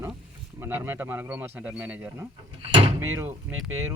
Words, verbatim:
నర్మేట మన గ్రోమర్ సెంటర్ మేనేజర్ను. మీరు మీ పేరు